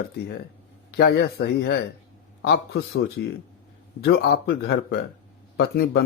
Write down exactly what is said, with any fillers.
करती है। क्या यह सही है? आप खुद सोचिए। जो आपके घर पर पत्नी बंद